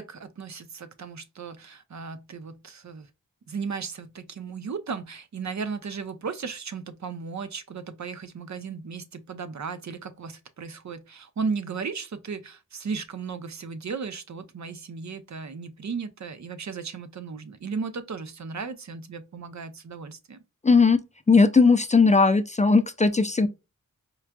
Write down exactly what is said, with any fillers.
Как относится к тому, что, а, ты вот, э, занимаешься вот таким уютом, и, наверно, ты же его просишь в чём-то помочь, куда-то поехать в магазин вместе подобрать, или как у вас это происходит? Он не говорит, что ты слишком много всего делаешь, что вот в моей семье это не принято, и вообще зачем это нужно? Или ему это тоже всё нравится, и он тебе помогает с удовольствием? Мгм. Нет, ему всё нравится. Он, кстати, всег